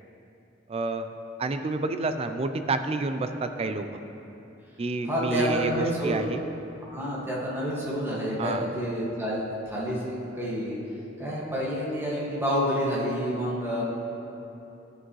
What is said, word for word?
अ, आणि तुम्ही बघितलं असणार मोठी ताटली घेऊन बसतात काही लोकं, की हां, मी ते आता हे-हे नवीन गोष्टी सुरू आहे. हां, ते आता नवीन सुरू झालंय. काय हां. ते थाल थालीच काही काय पहिली ती आली होती बाहुबली थाली, मग अ